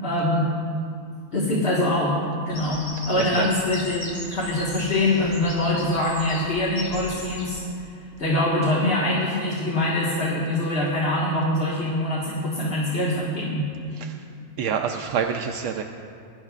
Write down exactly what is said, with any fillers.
Ähm, das gibt's also auch, genau. Aber dann ist richtig kann ich das verstehen, wenn dann Leute sagen: „Ja, ich gehe ja nicht in den Gottesdienst. Der Glaube bedeutet mir eigentlich nicht. Die Gemeinde ist halt irgendwie so, ja, keine Ahnung, warum soll ich jeden Monat zehn Prozent meines Geldes abgeben?“ Ja, also freiwillig ist ja der